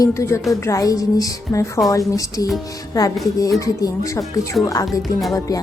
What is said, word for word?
কিন্তু যত ড্রাই জিনিস মানে ফল মিষ্টি রাবি থেকে এভরিথিং সব কিছু আগের দিন আবার